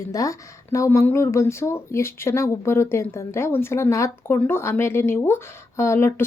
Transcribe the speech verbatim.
ಇಂದ ನಾವು ಮಂಗಳೂರು ಬನ್ಸು ಎಷ್ಟು ಚೆನ್ನಾಗಿ ಉಬ್ಬರುತ್ತೆ ಅಂತಂದರೆ ಒಂದು ಸಲ ನಾದ್ಕೊಂಡು ಆಮೇಲೆ ನೀವು ಲಟ್ಟು